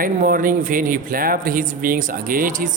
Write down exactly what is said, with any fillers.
One morning when he flapped his wings against his